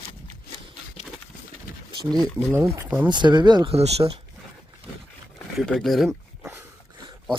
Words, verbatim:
Şimdi bunların tutmamın sebebi arkadaşlar, köpeklerim